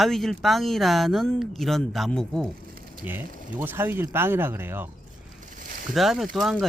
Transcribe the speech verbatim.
사위질 빵이라는 이런 나무고, 예, 요거 사위질 빵이라 그래요. 그 다음에 또 한 가지